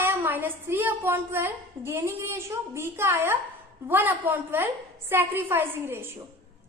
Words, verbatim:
आया minus three upon twelve gaining ratio, B का आया one upon twelve sacrificing ratio.